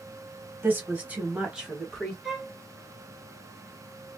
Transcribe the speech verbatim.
This was too much for the priest.